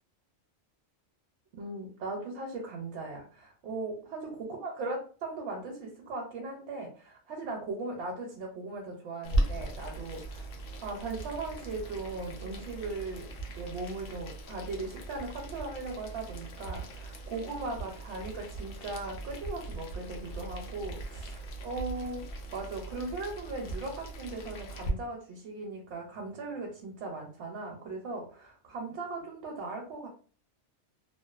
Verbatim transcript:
음, 나도 사실 감자야. 어, 사실 고구마 그라탕도 만들 수 있을 것 같긴 한데, 사실 난 고구마, 나도 진짜 고구마를 더 좋아하는데, 나도, 아, 사실 평상시에 좀 음식을, 내 몸을 좀, 바디를 식단을 컨트롤하려고 하다 보니까, 고구마가 다니까 진짜 끊임없이 먹게 되기도 하고, 어, 맞아. 그리고 생각해보면 유럽 같은 데서는 감자가 주식이니까 감자 요리가 진짜 많잖아. 그래서 감자가 좀 더 나을 것 같아.